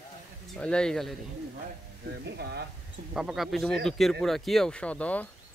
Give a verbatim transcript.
Olha aí, galerinha. Papacapi do Mutuqueiro por aqui, ó, o xodó.